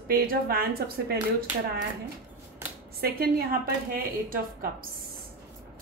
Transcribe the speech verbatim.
Page of wand सबसे पहले उठ कर आया है। सेकेंड यहाँ पर है एट ऑफ कप्स,